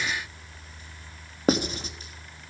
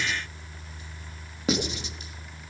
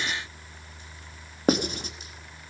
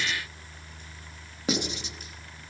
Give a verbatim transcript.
(no speech)